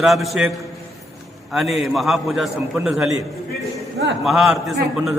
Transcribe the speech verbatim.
रुद्राभिषेक आणि महापूजा संपन्न झाली, महाआरती संपन्न झाली।